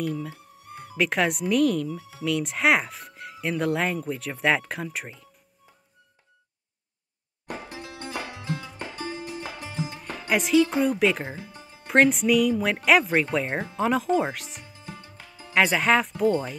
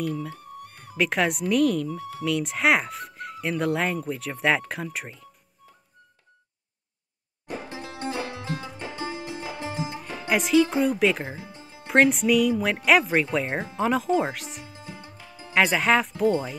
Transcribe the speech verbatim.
Neem, because Neem means half in the language of that country. As he grew bigger, Prince Neem went everywhere on a horse. As a half-boy,